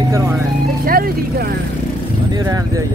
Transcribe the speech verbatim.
करवाना है शहर भी ठीक कराना है।